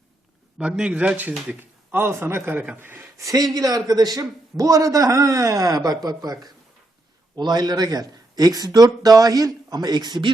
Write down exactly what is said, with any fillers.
Bak ne güzel çizdik. Al sana Karakan. Sevgili arkadaşım, bu arada ha bak bak bak. Olaylara gel. Eksi dört dahil ama eksi bir